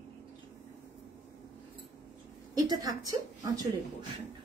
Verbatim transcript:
এটা থাকছে আঁচলের পোর্শনটা।